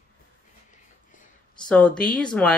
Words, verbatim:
So these ones